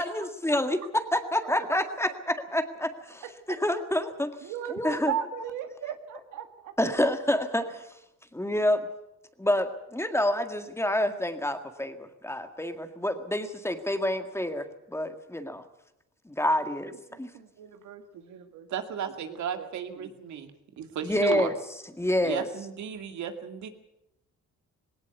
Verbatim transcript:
You silly. Yep. But, you know, I just, you know, I thank God for favor. God, favor. What they used to say, favor ain't fair, but, you know, God is. That's what I say. God favors me, for yes, sure. Yes, yes. Yes, indeed. Yes, indeed.